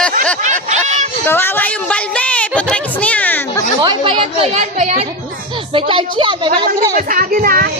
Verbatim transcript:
Kawawa yung balde. Putragis niyan. Hoy, bayad, bayad, bayad. May charge yan. May bayad. May sa akin ha.